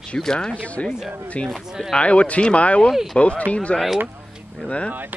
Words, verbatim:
You guys, see? Team Iowa, Team Iowa. Both teams Iowa. Look at that.